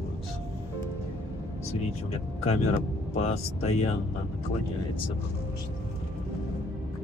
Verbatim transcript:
Вот. Смотрите, у меня камера постоянно наклоняется, потому что